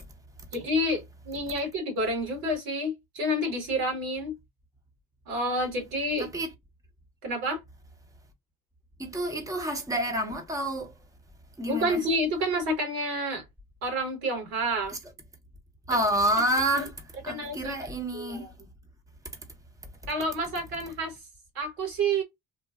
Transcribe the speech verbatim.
Jadi minyak itu digoreng juga sih, jadi nanti disiramin. Uh, jadi tapi kenapa? Itu itu khas daerahmu atau gimana? Bukan sih, itu kan masakannya orang Tionghoa. Oh, aku kira ini. Kalau masakan khas aku sih